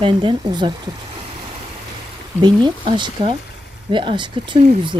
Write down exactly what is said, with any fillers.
benden uzak tut. Beni aşka ve aşkı tüm güzel